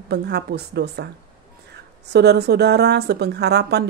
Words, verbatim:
penghapus dosa. Saudara-saudara, sepengharapan